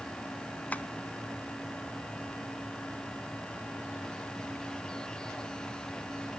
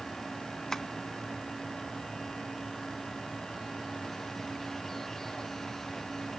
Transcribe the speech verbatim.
(no speech)